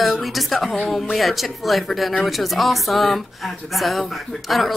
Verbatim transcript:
So we just got home. We had Chick-fil-A for dinner, which was awesome. So I don't really